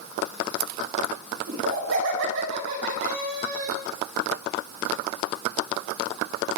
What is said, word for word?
(no speech)